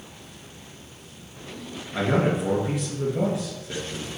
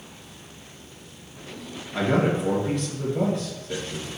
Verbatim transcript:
I got it, four pieces of advice, section.